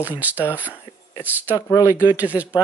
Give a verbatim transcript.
Stuff. It's stuck really good to this brown.